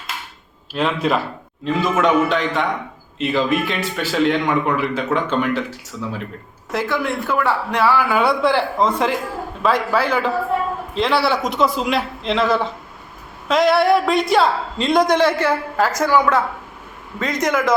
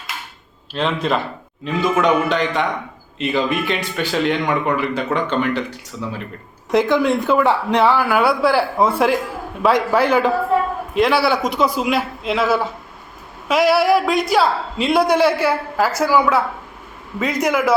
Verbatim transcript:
ಏನಂತೀರಾ? ನಿಮ್ಮದು ಕೂಡ ಊಟ ಆಯ್ತಾ? ಈಗ ವೀಕೆಂಡ್ ಸ್ಪೆಷಲ್ ಏನು ಮಾಡ್ಕೊಂಡ್ರಿ ಅಂತ ಕೂಡ ಕಮೆಂಟಲ್ಲಿ ತಿಳಿಸೋದ ಮರಿಬೇಡಿ. ಸೈಕಲ್ ಮೇಲೆ ನಿಂತ್ಕೊಬೇಡ, ಹಾಂ ನಗದು ಬೇರೆ. ಹ್ಞೂ ಸರಿ, ಬಾಯ್ ಬಾಯ್ ಲಡ್ಡು. ಏನಾಗಲ್ಲ, ಕುತ್ಕೋ ಸುಮ್ಮನೆ, ಏನಾಗಲ್ಲ. ಏ ಏ ಬೀಳ್ತೀಯಾ? ನಿಲ್ಲೋದೆಲ್ಲ ಯಾಕೆ? ಆ್ಯಕ್ಷನ್ ಮಾಡ್ಬಿಡ, ಬೀಳ್ತೀಯ ಲಡ್ಡು.